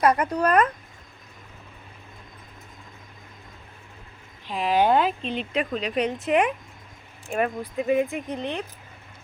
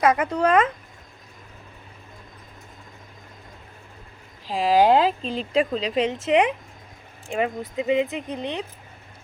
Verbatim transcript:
কাকাতুয়া হ্যাঁ ক্লিপটা খুলে ফেলছে, এবার বুঝতে পেরেছে ক্লিপ।